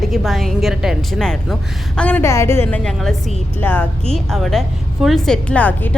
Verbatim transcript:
എനിക്ക് ഭയങ്കര ടെൻഷനായിരുന്നു. അങ്ങനെ ഡാഡി തന്നെ ഞങ്ങളെ സീറ്റിലാക്കി അവിടെ ഫുൾ സെറ്റിലാക്കിയിട്ട്